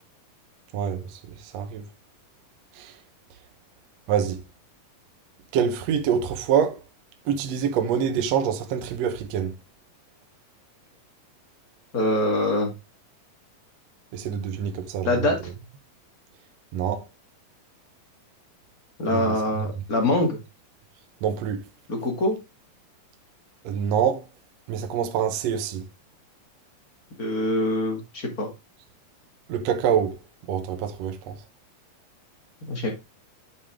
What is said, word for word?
Ouais, c'est- ça arrive. Vas-y. Quel fruit était autrefois utilisé comme monnaie d'échange dans certaines tribus africaines? Euh, Essaie de deviner comme ça, genre la en mode. euh, date, Non, vas-y, c'est la, bon. la mangue, Non plus. le coco, Euh, Non, mais ça commence par un C aussi. euh, je sais pas. Le cacao. Bon, t'aurais pas trouvé, je pense. Je sais.